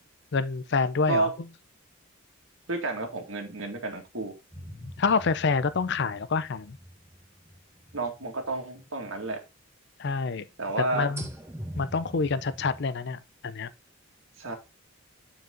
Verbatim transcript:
เงินแฟนด้วยก็เหรอด้วยกันครับผมเงินเงินด้วยกันทั้งคู่ถ้าเอาแฟร์ๆก็ต้องขายแล้วก็หารเนาะมันก็ต้องต้องอย่างนั้นแหละใช่แต่ว่าแต่มันมันต้องคุยกันชัดๆเลยนะเนี่ยอันเนี้ยชัด